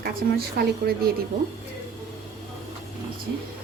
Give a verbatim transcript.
কাঁচামরিচ ফালি করে দিয়ে দিব।